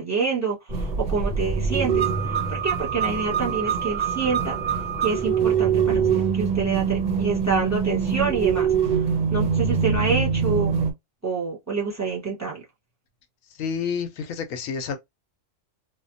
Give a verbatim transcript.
yendo o cómo te sientes. ¿Por qué? Porque la idea también es que él sienta que es importante para usted, que usted le da y está dando atención y demás. No sé si usted lo ha hecho o, o le gustaría intentarlo. Sí, fíjese que sí, esa